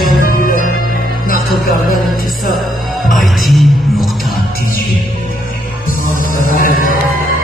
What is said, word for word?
Nakılgarlar intisa I T nokta T C